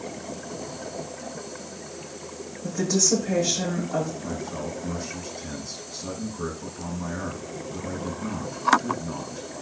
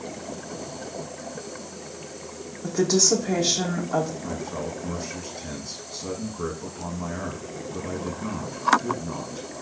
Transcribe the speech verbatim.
With the dissipation of... I felt Mercer's tense, sudden grip upon my arm, but I did not, did not,